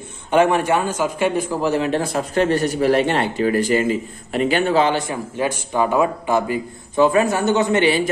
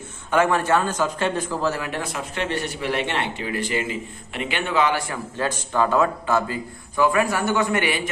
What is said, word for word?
అలాగే మన ఛానల్ని సబ్స్క్రైబ్ చేసుకోకపోతే వెంటనే సబ్స్క్రైబ్ చేసేసి బెల్ ఐకాన్ యాక్టివేట్ చేయండి. మరి ఇంకెందుకు ఆలస్యం, let's start our topic. So friends, అందుకోసం మీరు ఏం